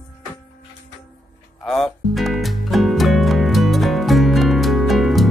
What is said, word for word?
Up.